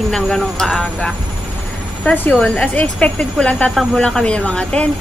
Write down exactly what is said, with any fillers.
ng ganong kaaga. Tapos yun, as expected ko lang, tatakbo lang kami ng mga ten